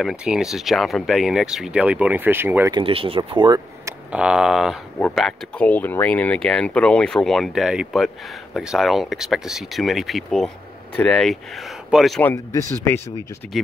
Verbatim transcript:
seventeen, this is John from Bay and Nix for your daily boating, fishing, weather conditions report. Uh, we're back to cold and raining again, but only for one day. But like I said, I don't expect to see too many people today. But it's one, this is basically just to give